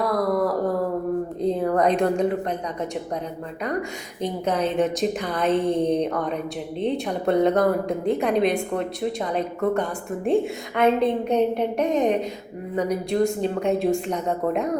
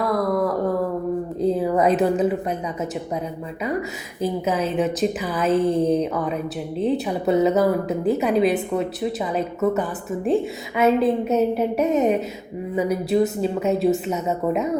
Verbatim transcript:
ఐదు వందల రూపాయల దాకా చెప్పారనమాట. ఇంకా ఇది వచ్చి థాయ్ ఆరెంజ్ అండి, చాలా పుల్లగా ఉంటుంది కానీ వేసుకోవచ్చు, చాలా ఎక్కువ కాస్తుంది. అండ్ ఇంకా ఏంటంటే మనం జ్యూస్ నిమ్మకాయ జ్యూస్ లాగా కూడా